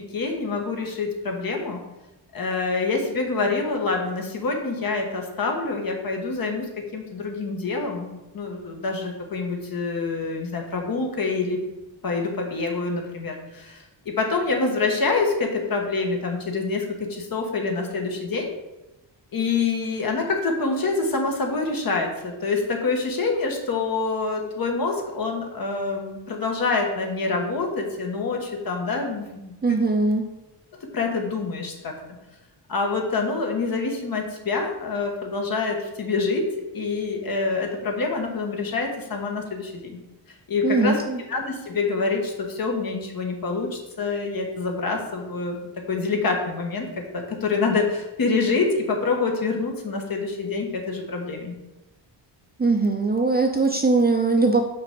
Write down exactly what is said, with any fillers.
Я не могу решить проблему. Э, я себе говорила: "Ладно, на сегодня я это оставлю, я пойду займусь каким-то другим делом". Ну, даже какой-нибудь, э, не знаю, прогулкой или пойду побегаю, например. И потом я возвращаюсь к этой проблеме там через несколько часов или на следующий день, и она как-то, получается, сама собой решается. То есть такое ощущение, что твой мозг, он, э, продолжает над ней работать и ночью там, да, Мгм. ну, ты про это думаешь как-то. А вот оно, независимо от тебя, э, продолжает в тебе жить, и, э, эта проблема, она потом решается сама на следующий день. И как раз не Мгм. надо себе говорить, что все у меня ничего не получится, я это забрасываю. Такой деликатный момент, как-то, который надо пережить и попробовать вернуться на следующий день к этой же проблеме. Мгм. Ну, это очень, э, любопытно.